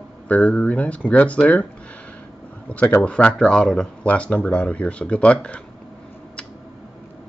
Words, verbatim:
Very nice. Congrats there. Looks like a refractor auto, the last numbered auto here, so good luck.